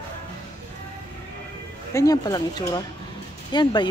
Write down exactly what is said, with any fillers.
Ganyan palang itsura. Yan ba yun?